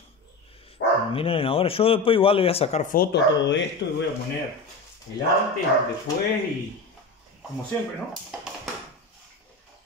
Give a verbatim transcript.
Miren ahora, yo después igual le voy a sacar foto a todo esto y voy a poner el antes, el después y como siempre, ¿no?